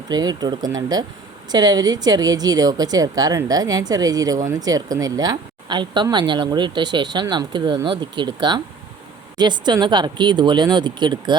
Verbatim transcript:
Flame ഇട്ട് കൊടുക്കുന്നുണ്ട്. ചിലവർ ചെറിയ ജീരകമൊക്കെ ചേർക്കാറുണ്ട്. ഞാൻ ചെറിയ ജീരകമൊന്നും ചേർക്കുന്നില്ല. അല്പം മഞ്ഞളും കൂടി ഇട്ട ശേഷം നമുക്കിതൊന്ന് ഒതുക്കിയെടുക്കാം. ജസ്റ്റ് ഒന്ന് കറക്കി ഇതുപോലെ ഒന്ന് ഒതുക്കിയെടുക്കുക.